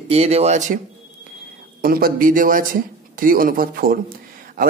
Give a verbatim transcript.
এ দেওয়া আছে, অনুপাত বি দেওয়া আছে থ্রি অনুপাত ফোর। আবার